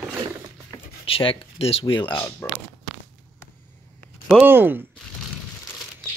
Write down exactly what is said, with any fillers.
Check this wheel out, bro. Boom!